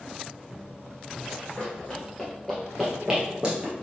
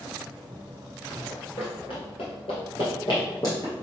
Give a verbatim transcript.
(no speech)